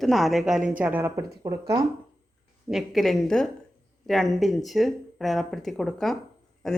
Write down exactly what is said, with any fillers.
ഇത് നാലേകാൽ ഇഞ്ച് അടയാളപ്പെടുത്തി കൊടുക്കാം. നെക്ക് ലെങ്ത് രണ്ട് ഇഞ്ച് അടയാളപ്പെടുത്തി കൊടുക്കാം. അത്